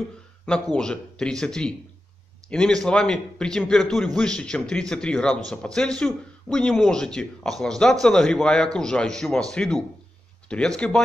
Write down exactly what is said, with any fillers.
на коже тридцать три. Иными словами, при температуре выше, чем тридцать три градуса по Цельсию, вы не можете охлаждаться, нагревая окружающую вас среду. В турецкой бане